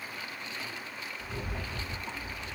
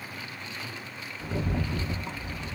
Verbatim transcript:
(no speech)